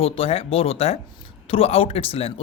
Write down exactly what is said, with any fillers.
होता है बोर होता है थ्रू आउट इट्स लेंथ,